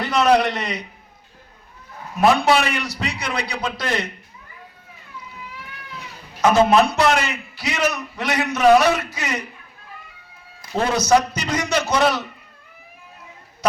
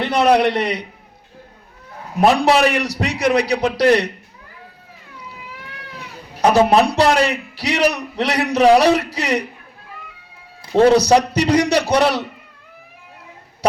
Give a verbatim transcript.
வெளிநாடுகளிலே மண்பானையில் ஸ்பீக்கர் வைக்கப்பட்டு அந்த மண்பானை கீறல் விழுகின்ற அளவிற்கு ஒரு சக்தி மிகுந்த குரல்